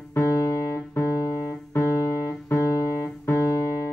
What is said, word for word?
(no speech)